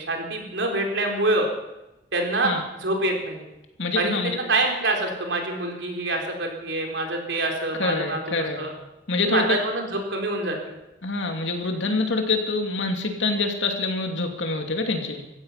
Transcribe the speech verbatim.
शांती न भेटल्यामुळं त्यांना हं. झोप येत नाही. म्हणजे आणि हां, त्यांना म्हणजे कायम त्रास असतो. माझी मुलगी ही असं करतीये, माझं ते असं, माझं खरंय, नातू खरंय. तसं. म्हणजे मग थोडक्यात म्हातारपणात झोप कमी होऊन जाते. हां, म्हणजे वृद्धांना थोडक्यात मानसिक ताण जास्त असल्यामुळे झोप कमी होते का त्यांची?